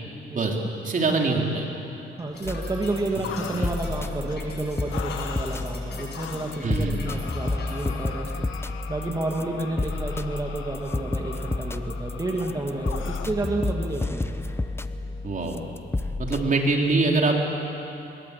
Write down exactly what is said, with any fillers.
बस, इससे ज़्यादा नहीं होता है। हाँ, इससे ज़्यादा कभी-कभी अगर आप हँसने वाला काम कर रहे हो, तो चलो बच हँसने वाला काम है, उसमें थोड़ा खुशी का लगता है, ज़्यादा ये होता है दोस्तों। बाकी नॉर्मली मैंने देखा है कि मेरा तो ज़्यादा से ज़्यादा एक घंटा लग जाता है, डेढ़ घंटा हो जाएगा, इससे ज़्यादा मैं कभी लेता हूँ। वॉव! मतलब मेटेरियली अगर आप